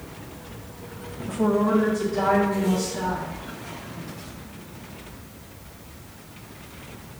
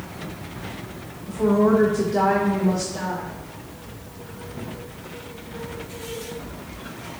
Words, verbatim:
For in order to die, we must die.